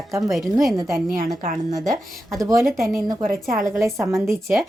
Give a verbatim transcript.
അടക്കം വരുന്നു എന്ന് തന്നെയാണ് കാണുന്നത്. അതുപോലെ തന്നെ ഇന്ന് കുറച്ച് ആളുകളെ സംബന്ധിച്ച്